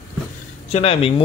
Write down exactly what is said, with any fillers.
现在名目